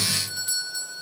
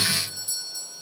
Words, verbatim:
(no speech)